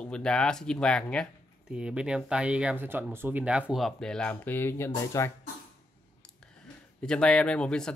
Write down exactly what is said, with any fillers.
viên đá xi chín vàng nhé. Thì bên em tay em sẽ chọn một số viên đá phù hợp để làm cái nhẫn đấy cho anh. Thì trên tay em lên một viên